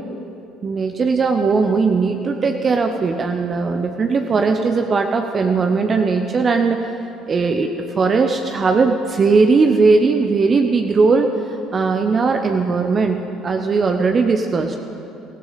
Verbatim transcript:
Nature is a home. We need to take care of it, and uh, definitely forest is a part of environment and nature. And uh, forests have a very, very, very big role uh, in our environment, as we already discussed.